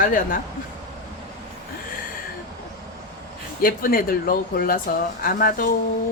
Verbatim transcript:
하려나? 예쁜 애들로 골라서 아마도